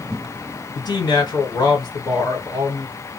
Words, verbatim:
The D natural robs the bar of all